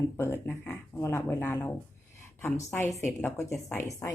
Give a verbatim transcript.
เปิดนะคะเวลาเวลาเราทำไส้เสร็จเราก็จะใส่ไส้